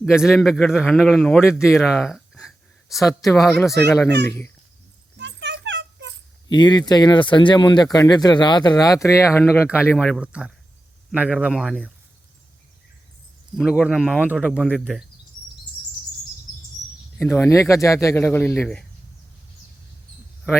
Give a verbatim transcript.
ಗಜಲಿಂಬೆ ಗಿಡದ ಹಣ್ಣುಗಳನ್ನು ನೋಡಿದ್ದೀರಾ? ಸತ್ಯವಾಗಲೂ ಸಿಗಲ್ಲ ನಿಮಗೆ. ಈ ರೀತಿಯಾಗಿ ಏನಾದ್ರು ಸಂಜೆ ಮುಂದೆ ಕಂಡಿದ್ದರೆ ರಾತ್ರಿ ರಾತ್ರಿಯೇ ಹಣ್ಣುಗಳನ್ನು ಖಾಲಿ ಮಾಡಿಬಿಡ್ತಾರೆ ನಗರದ ಮಹನೀಯರು. ಮುಳುಗೋಡು ನಮ್ಮ ಮಾವನ ತೋಟಕ್ಕೆ ಬಂದಿದ್ದೆ. ಇಂದು ಅನೇಕ ಜಾತಿಯ ಗಿಡಗಳು ಇಲ್ಲಿವೆ.